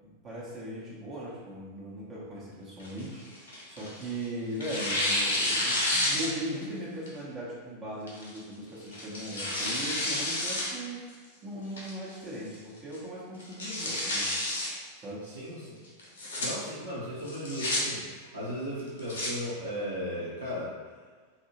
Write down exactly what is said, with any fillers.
parece ser gente boa, né? Tipo, nunca conheci pessoalmente. Só que, velho, eu mudei muito a minha personalidade com base dos pessoas que eu não gosto. E não, não é diferente, porque eu começo a consumir, sabe? Sim, sim. Não, sim, não, sem sombra de dúvida. Às vezes eu fico pensando, é, cara,